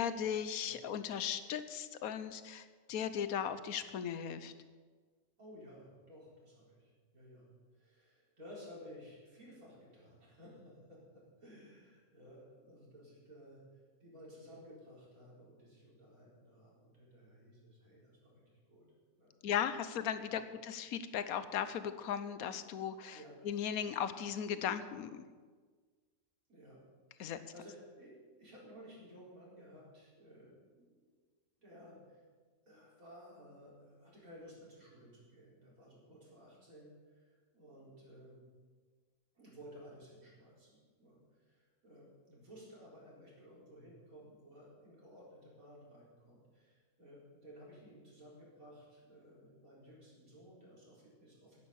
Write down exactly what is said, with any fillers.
der dich unterstützt und der dir da auf die Sprünge hilft? Oh ja, doch, das habe ich. Ja, ja. Das habe ich vielfach getan. Ja, also, dass ich da die mal zusammengebracht habe und die sich unterhalten haben und hinterher hieß es: „Hey, das war richtig gut“, ne? Ja, hast du dann wieder gutes Feedback auch dafür bekommen, dass du Ja, denjenigen auf diesen Gedanken ja. gesetzt Also, hast? i ich habe neulich 'n jungen Mann gehabt, äh, der, äh, war äh, hatte keine Lust mehr zur Schule zu gehen. Der war so kurz vor achtzehn und, ähm, wollte alles hinschmeißen, ne? Ähm, wusste aber, er möchte irgendwo hinkommen, wo er in geordnete Bahnen reinkommt. Äh, den habe ich ihm zusammengebracht, äh, mit meinem jüngsten Sohn, der ist Offi ist Offi